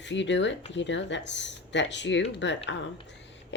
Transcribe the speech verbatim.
If you do it, you know, that's that's you. But um,